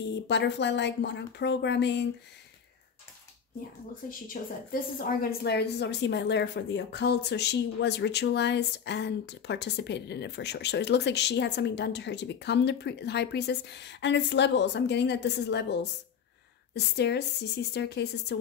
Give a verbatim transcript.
the butterfly-like monarch programming. Yeah, it looks like she chose that. This is Argon's lair. This is obviously my lair for the occult. So she was ritualized and participated in it for sure. So it looks like she had something done to her to become the, pre the high priestess. And it's levels. I'm getting that this is levels. The stairs, you see staircases to